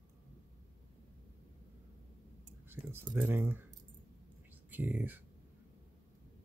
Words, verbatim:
See, that's the bitting. There's the keys.